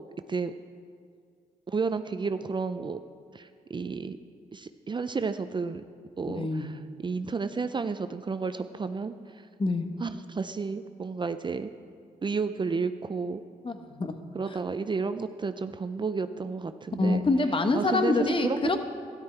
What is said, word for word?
이제 우연한 계기로 그런 뭐 이 시 현실에서든 뭐 네. 이 인터넷 세상에서든 그런 걸 접하면 네. 아 다시 뭔가 이제 의욕을 잃고 그러다가 이제 이런 것들 좀 반복이었던 것 어 같은데 근데 많은 아 근데 네 사람들이 그런 그렇